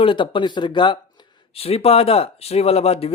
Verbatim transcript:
తప్పనిసరిగా శ్రీపాద శ్రీవల్లభ దివ్య